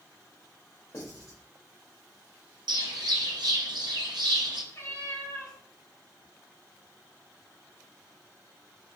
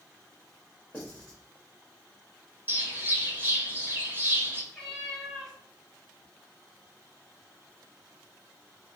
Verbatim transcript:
(no speech)